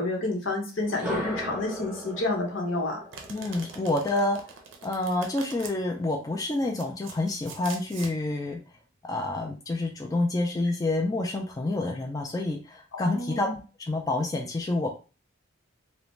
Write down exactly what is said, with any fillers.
有没有跟你方分享一些日常的信息，这样的朋友啊？嗯，我的呃，就是我不是那种就很喜欢去呃，就是主动结识一些陌生朋友的人吧，所以刚提到哦。什么保险，其实我